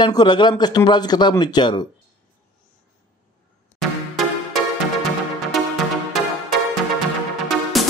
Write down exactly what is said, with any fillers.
ఆయనకు రఘురామ కృష్ణరాజు కితాబునిచ్చారు.